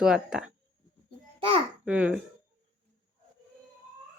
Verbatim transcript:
शकतो आता. हम्म